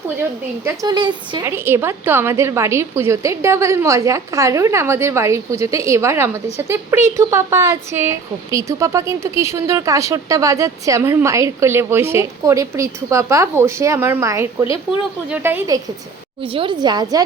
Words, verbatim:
পুজোর দিনটা চলে এসছে। আরে এবার তো আমাদের বাড়ির পুজোতে ডাবল মজা, কারণ আমাদের বাড়ির পুজোতে এবার আমাদের সাথে পৃথু পাপা আছে। পৃথু পাপা কিন্তু কি সুন্দর কাসরটা বাজাচ্ছে আমার মায়ের কোলে বসে করে। পৃথু পাপা বসে আমার মায়ের কোলে পুরো পুজোটাই দেখেছে। পুজোর যা যা